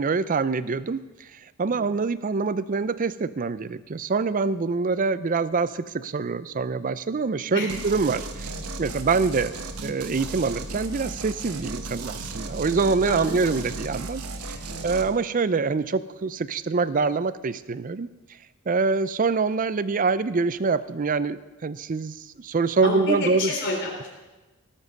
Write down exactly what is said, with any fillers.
Öyle tahmin ediyordum ama anlayıp anlamadıklarını da test etmem gerekiyor. Sonra ben bunlara biraz daha sık sık soru sormaya başladım ama şöyle bir durum var. Mesela ben de, eee, eğitim alırken biraz sessiz bir insanım aslında. O yüzden onları anlıyorum da bir yandan. Eee, ama şöyle, hani, çok sıkıştırmak, darlamak da istemiyorum. Eee, sonra onlarla bir ayrı bir görüşme yaptım. Yani, hani, siz soru Ama sorduğunuzda bir de bir doğru. şey söyleyeceğim.